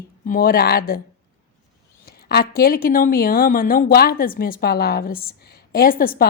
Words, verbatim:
morada. Aquele que não me ama não guarda as minhas palavras. Estas palavras